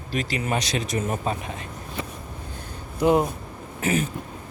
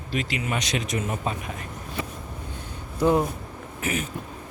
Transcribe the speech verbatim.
দুই তিন মাসের জন্য পাঠায়। তো